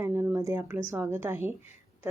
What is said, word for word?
चॅनलमध्ये आपलं स्वागत आहे। तर